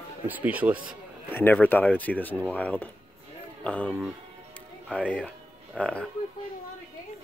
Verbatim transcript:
I'm speechless. I never thought I would see this in the wild. Um, I, uh,